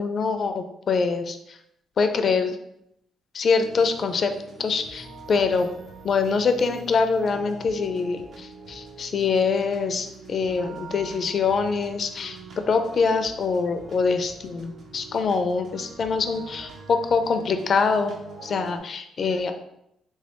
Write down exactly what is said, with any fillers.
uno pues puede creer ciertos conceptos, pero bueno, no se tiene claro realmente si, si es eh, decisiones propias o, o destino. Es como, un, este tema es un poco complicado, o sea, eh,